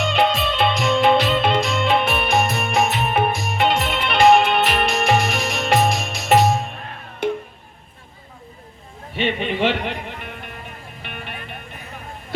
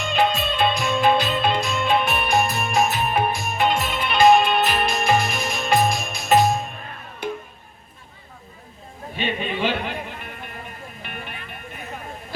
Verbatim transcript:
हे मुनिवर